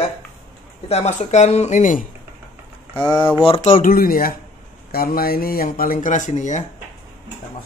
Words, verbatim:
Kita masukkan ini uh, wortel dulu ini ya, karena ini yang paling keras ini ya. Kita masuk